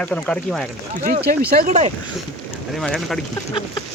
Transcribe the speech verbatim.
कडकी माझ्याकडे तुझी इच्छा विशाळकडे आहे. अरे माझ्याकडे कडकी